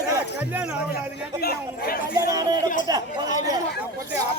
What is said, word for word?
கல்யாணம் ஆகலாதுங்க